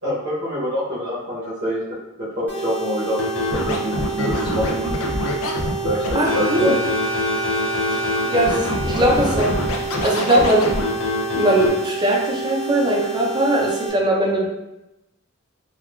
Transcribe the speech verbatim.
Ta Prüfung über Doktor wird anfangen tatsächlich, der klopft sich auch nochmal wieder, das ist machen. Ja, das ist, ich glaube, das ist, also ich glaube, man, man stärkt sich halt voll, sein Körper, es sieht dann am Ende